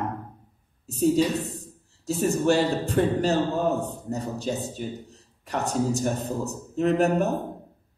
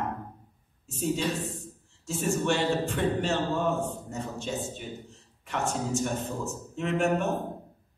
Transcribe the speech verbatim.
You see this? This is where the print mill was. Neville gestured, cutting into her thoughts. You remember?